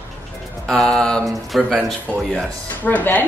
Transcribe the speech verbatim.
Um, revengeful, yes. Revenge?